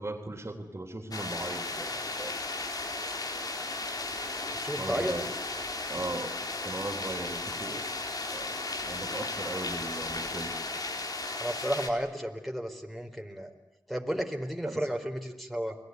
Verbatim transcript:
وأنا كل شويه كنت بشوف انه بعيط. شوف وانا بعيط. اه كان وانا صغير كنت انا بتأثر قوي بال- بالفيلم. انا بصراحه ما عيطتش قبل كده، بس ممكن. طيب بقول لك ايه، ما تيجي نتفرج بس على فيلم تيتو سوا؟